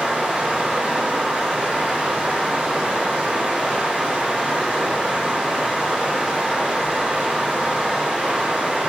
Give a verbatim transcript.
(no speech)